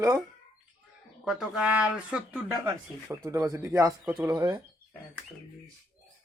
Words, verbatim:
গতকাল সত্তরটা পারছি। সত্তরটা পারছি দেখি আজ কতগুলো হয়? একচল্লিশ